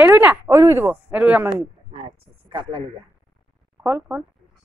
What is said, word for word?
এই রুই না ওই রুই দেবো এই রুই আমরা নিব আচ্ছা কাতলা নিবা খোল খোল